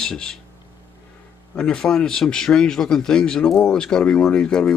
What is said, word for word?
And they're finding some strange looking things, and oh, it's got to be one of these, got to be